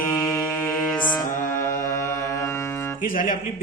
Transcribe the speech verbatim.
ही झाली आपली